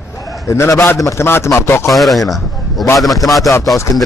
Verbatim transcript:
ان انا بعد ما اجتمعت مع بتوع القاهره هنا وبعد ما اجتمعت مع بتوع اسكندريه